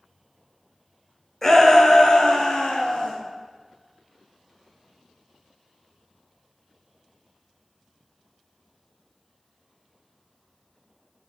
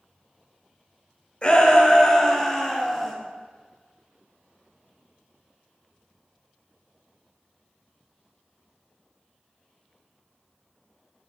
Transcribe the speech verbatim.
(no speech)